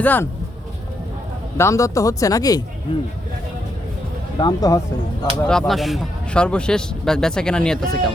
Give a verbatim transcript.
জান দাম দর তো হচ্ছে নাকি? হুম দাম তো হচ্ছে। তো আপনার সর্বশেষ বেচা কেনা নিয়ে আছে কেমন?